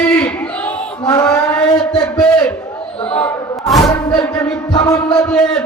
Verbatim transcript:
নারায়ে তাকবীর। আলেমদেরকে মিথ্যা মামলা দিলেন,